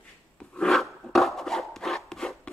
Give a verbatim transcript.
(no speech)